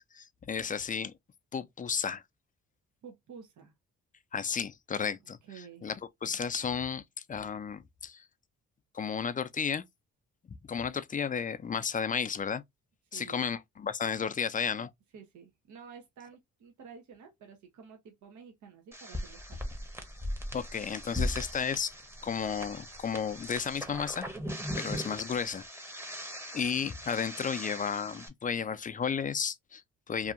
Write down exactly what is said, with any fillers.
Es así, pupusa. Pupusa. Así, correcto. Okay. Las pupusas son um, como una tortilla, como una tortilla de masa de maíz, ¿verdad? Sí Sí. comen bastantes tortillas allá, ¿no? Sí, sí. No es tan tradicional, pero sí como tipo mexicano, así para hacerlos tacos. Ok, entonces esta es como, como de esa misma masa, pero es más gruesa. Y adentro lleva, puede llevar frijoles, puede